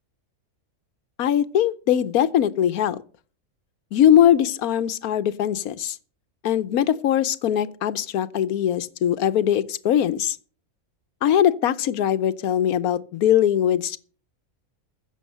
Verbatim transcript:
I think they definitely help. Humor disarms our defenses, and metaphors connect abstract ideas to everyday experience. I had a taxi driver tell me about dealing with